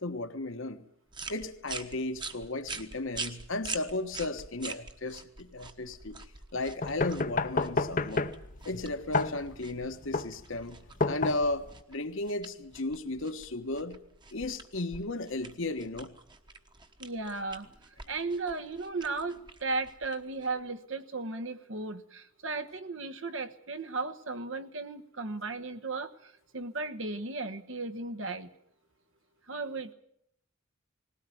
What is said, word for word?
The watermelon. Its age provides vitamins and supports the skin electricity. electricity. Like I love watermelon in summer. It's refresh and cleans the system. And uh, drinking its juice without sugar is even healthier, you know. Yeah, and uh, you know, now that uh, we have listed so many foods, so I think we should explain how someone can combine into a simple daily anti-aging diet. How we